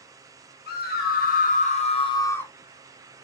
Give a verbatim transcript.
(no speech)